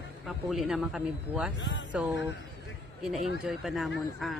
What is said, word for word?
papuli naman kami buwas. So, ina-enjoy pa namon ang